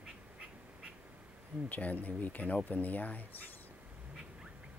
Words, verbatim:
And gently we can open the eyes.